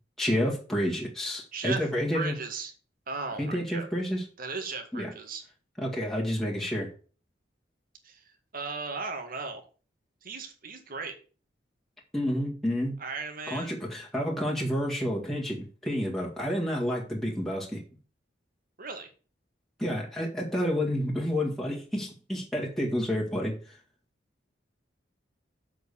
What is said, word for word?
Jeff Bridges. Is that Jeff right, Jeff? Bridges. Oh Ain't my that Jeff God. Bridges? That is Jeff Yeah. Bridges. Okay, I'll just make sure. Uh, I don't know. He's he's great. Mm-hmm. Iron Man. Contro I have a controversial opinion opinion about it. I did not like the Big Lebowski. Really? Yeah, I, I thought it wasn't it wasn't funny. I didn't think it was very funny.